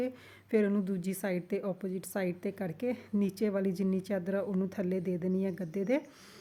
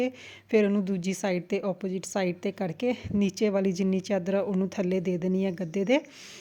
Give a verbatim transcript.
ਫਿਰ ਉਹਨੂੰ ਦੂਜੀ ਸਾਈਡ 'ਤੇ ਓਪੋਜਿਟ ਸਾਈਡ 'ਤੇ ਕਰਕੇ ਨੀਚੇ ਵਾਲੀ ਜਿੰਨੀ ਚਾਦਰ ਉਹਨੂੰ ਥੱਲੇ ਦੇ ਦੇਣੀ ਹੈ ਗੱਦੇ ਦੇ।